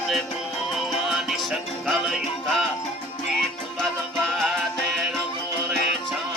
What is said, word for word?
(no speech)